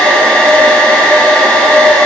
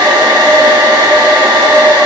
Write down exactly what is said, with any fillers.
(no speech)